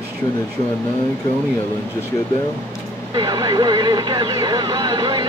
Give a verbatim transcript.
Trying to try nine Coney Island, just go down.